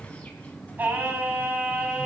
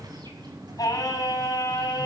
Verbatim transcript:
(no speech)